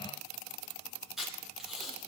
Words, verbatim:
(no speech)